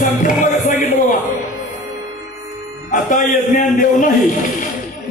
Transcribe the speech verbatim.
सांगितलं बाबा आता हे ज्ञान देव नाही